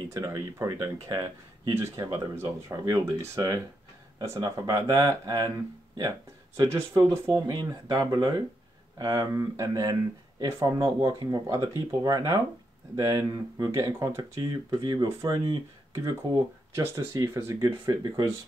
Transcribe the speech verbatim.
need to know. You probably don't care. You just care about the results, right? We all do. So that's enough about that. And yeah, so just fill the form in down below. Um, and then if I'm not working with other people right now, then we'll get in contact with you, with you. We'll phone you, give you a call just to see if it's a good fit, because